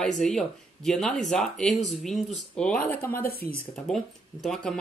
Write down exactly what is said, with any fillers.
aí, ó, de analisar erros vindos lá da camada física, tá bom? Então a camada